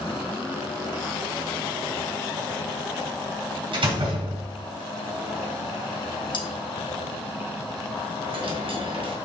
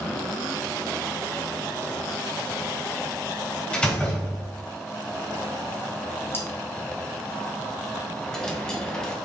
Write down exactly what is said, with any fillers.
(no speech)